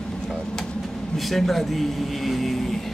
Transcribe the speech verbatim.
mi sembra di